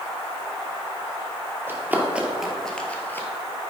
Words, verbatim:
(no speech)